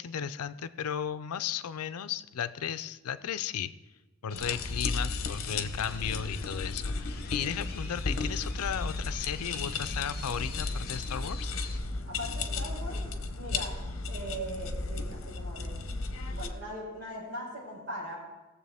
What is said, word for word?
interesante, pero más o menos la tres, la tres sí, por todo el clima, por todo el cambio y todo eso. Y déjame preguntarte, ¿tienes otra otra serie u otra saga favorita aparte de Star Wars? Aparte de Star Wars, mira, eh, bueno, nadie, nadie más se compara